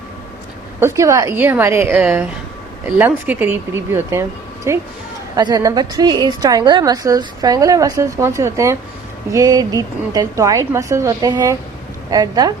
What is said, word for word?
उसके बाद ये हमारे लंग्स के करीब करीब भी होते हैं, ठीक। अच्छा, number three is triangular muscles. Triangular muscles कौन से होते हैं? ये डेल्टॉइड मसल्स होते हैं एट द